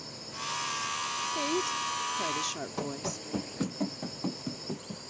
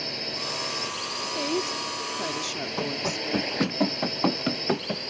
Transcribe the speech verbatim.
Eight, cried the sharp voice.